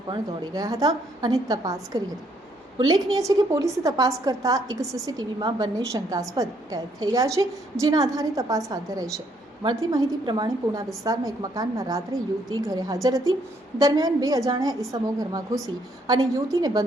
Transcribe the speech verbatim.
પણ દોડી ગયા હતા અને તપાસ કરી હતી. ઉલ્લેખનીય છે કે પોલીસે તપાસ કરતા એક સીસીટીવીમાં બંને શંકાસ્પદ કેદ થઈ ગયા છે, જેના આધારે તપાસ હાથ ધરાઈ છે. મળતી માહિતી પ્રમાણે પૂના વિસ્તારમાં એક મકાનમાં રાત્રે યુવતી ઘરે હાજર હતી. દરમિયાન બે અજાણ્યા ઈસમો ઘરમાં ઘૂસી અને યુવતીને